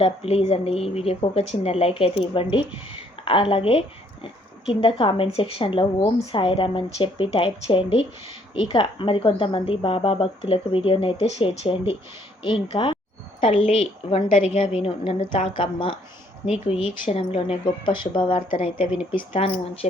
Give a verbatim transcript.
Please అండి ఈ వీడియోకి ఒక చిన్న లైక్ అయితే ఇవ్వండి. అలాగే కింద కామెంట్ సెక్షన్లో ఓం సాయిరామ్ అని చెప్పి టైప్ చేయండి. ఇక మరికొంతమంది బాబా భక్తులకు వీడియోని అయితే షేర్ చేయండి. ఇంకా తల్లి ఒంటరిగా విను, నన్ను తాకమ్మ, నీకు ఈ క్షణంలోనే గొప్ప శుభవార్తనైతే వినిపిస్తాను అని చెప్పి